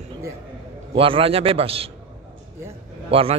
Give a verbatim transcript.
Ya. Warnanya bebas. Ya. Warnanya